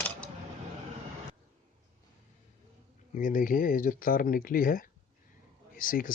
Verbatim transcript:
ये देखिए, ये जो तार निकली है इसी के